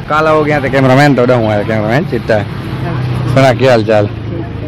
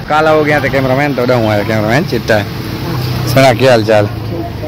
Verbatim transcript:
काला हो गया तो कैमरामैन तो उड़ा हुआ है कैमरामैन चिट्टा। सुना क्या हाल चाल?